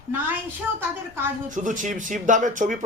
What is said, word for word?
না এসেও তাদের কাজ হচ্ছে। শুধু শিব শিবধামের ছবি